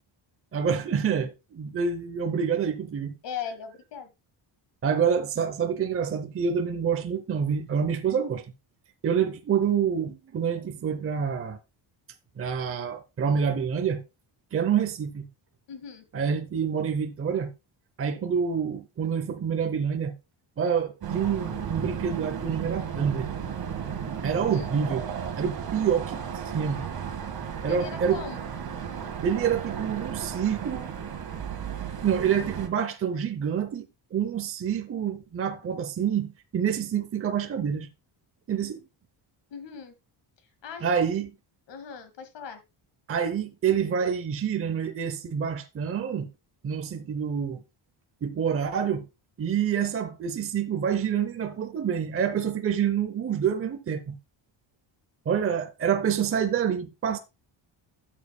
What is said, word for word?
Agora, é obrigado aí contigo. É, ele é obrigado. Agora, sa- sabe o que é engraçado? Que eu também não gosto muito, não, vi? Agora, minha esposa gosta. Eu lembro que quando, quando a gente foi para para Mirabilândia, que era no Recife, Uhum. aí a gente mora em Vitória, aí quando, quando a gente foi para Mirabilândia, olha, tinha um, um brinquedo lá que o nome era Thunder. Era horrível. Era o pior que tinha. Ele Era, era era, o- como? ele era tipo um círculo. Não, ele era tipo um bastão gigante com um círculo na ponta assim, e nesse círculo ficavam as cadeiras. Entendeu? Uhum. Acho que. Aí, Aham, pode falar. aí ele vai girando esse bastão no sentido tipo horário, e essa, esse ciclo vai girando na ponta também. Aí a pessoa fica girando os dois ao mesmo tempo. Olha, era a pessoa sair dali,